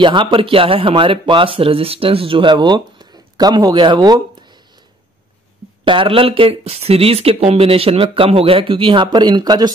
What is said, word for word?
यहाँ पर क्या है, हमारे पास रेजिस्टेंस जो है वो कम हो गया है, वो पैरेलल के सीरीज के कॉम्बिनेशन में कम हो गया है, क्योंकि यहाँ पर इनका जो